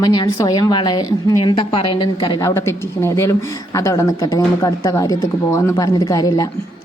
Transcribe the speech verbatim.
അപ്പം ഞാൻ സ്വയം വളരെ എന്താ പറയേണ്ടതെന്ന് എനിക്കറിയില്ല, അവിടെ തെറ്റിക്കണേ. ഏതായാലും അതവിടെ നിൽക്കട്ടെ, നമുക്ക് അടുത്ത കാര്യത്തേക്ക് പോകാമെന്ന് പറഞ്ഞൊരു കാര്യമില്ല.